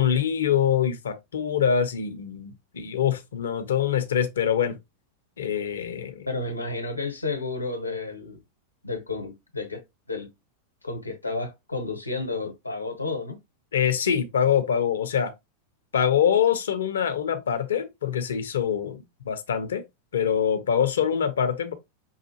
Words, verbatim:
un lío y facturas y, y uf, no, todo un estrés, pero bueno. eh, Pero me imagino que el seguro del, del, con, de que, del con que estabas conduciendo pagó todo, ¿no? eh, sí, pagó, pagó, o sea, pagó solo una, una parte porque se hizo bastante, pero pagó solo una parte